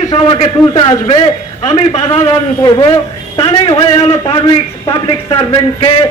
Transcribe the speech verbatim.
সবাইকে তুলতে আসবে আমি বাধা দান করবো, তা নেই হয়ে গেল পাবলিক পাবলিক সার্ভেন্টকে